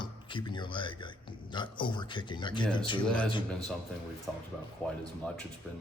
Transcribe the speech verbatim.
keeping your leg, like not over kicking, not kicking yeah, so too much. Yeah, so that hasn't been something we've talked about quite as much. It's been